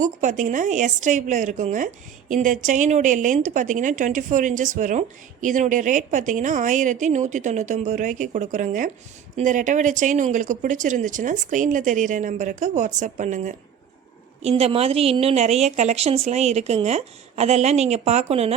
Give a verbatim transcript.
Hook பார்த்திங்கன்னா S டைப்பில் இருக்குங்க. இந்த செயினுடைய லென்த் பார்த்திங்கன்னா டுவெண்ட்டி ஃபோர் இன்ச்சஸ் வரும். இதனுடைய ரேட் பார்த்திங்கன்னா ஆயிரத்தி நூற்றி தொண்ணூத்தொம்பது ரூபாய்க்கு கொடுக்குறோங்க. இந்த ரெட்டை செயின் உங்களுக்கு பிடிச்சிருந்துச்சுன்னா ஸ்க்ரீனில் தெரிகிற நம்பருக்கு வாட்ஸ்அப் பண்ணுங்கள். இந்த மாதிரி இன்னும் நிறைய கலெக்ஷன்ஸ்லாம் இருக்குங்க. அதெல்லாம் நீங்கள் பார்க்கணுன்னா